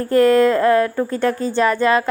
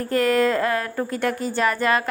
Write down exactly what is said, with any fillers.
এদিকে টুকিটাকি যা যা